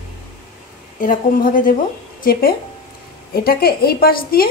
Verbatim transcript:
এরকমভাবে দেব চেপে, এটাকে এই পাশ দিয়ে